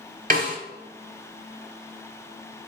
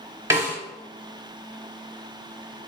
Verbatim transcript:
(no speech)